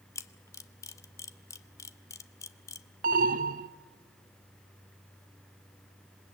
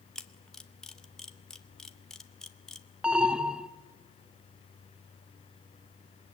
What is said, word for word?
(no speech)